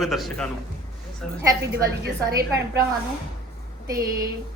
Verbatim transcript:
ਦਰਸ਼ਕਾਂ ਨੂੰ ਹੈਪੀ ਦੀਵਾਲੀ ਜੀ ਸਾਰੇ ਭੈਣ ਭਰਾਵਾਂ ਨੂੰ। ਤੇ